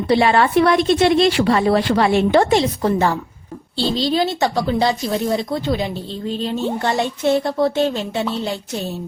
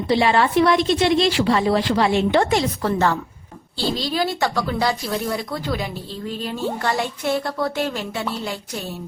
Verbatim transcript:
తులారాశి వారికి జరిగే శుభాలు అశుభాలేంటో తెలుసుకుందాం. ఈ వీడియోని తప్పకుండా చివరి వరకు చూడండి. ఈ వీడియోని ఇంకా లైక్ చేయకపోతే వెంటనే లైక్ చేయండి.